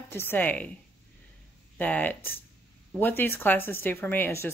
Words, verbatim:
to say that what these classes do for me is just